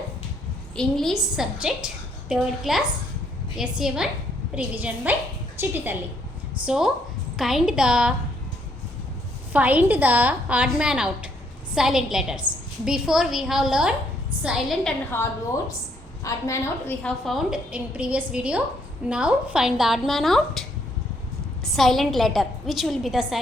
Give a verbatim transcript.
English subject third class S A one revision by Chitti Talli. So kind the find the odd man out, silent letters. Before we have learned silent and hard words, odd man out we have found in previous video. Now find the odd man out silent letter. Which will be the silent